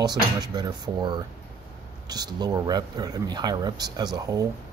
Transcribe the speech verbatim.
Also be much better for just lower rep, or I mean higher reps as a whole.